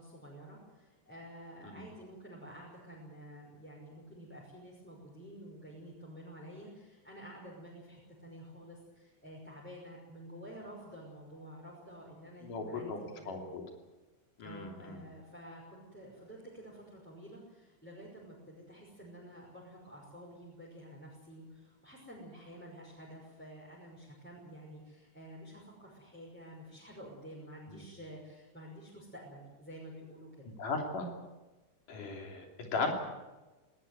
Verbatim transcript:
صغيرة آه اهم. عادي ممكن ابقى قاعده كان آه، يعني ممكن يبقى في ناس موجودين وجايين يطمنوا عليا، انا قاعده دماغي في حته تانية خالص، آه تعبانه من جوايا، رافضه الموضوع، رافضه ان انا يبقى موجودة عندي ومش كده. موجودة. إمم، اه إمم. آه، فكنت فضلت كده فتره طويله لغايه اما ابتديت احس ان انا برهق اعصابي وباجي على نفسي، وحاسه ان الحياه ملهاش هدف، آه، انا مش هكمل يعني، آه، مش هفكر في حاجه، مفيش حاجه قدام، ما إمم. عنديش آه، ما عنديش مستقبل زي ما بيقولوا كده. أنتِ عارفة آآ أنتِ عارفة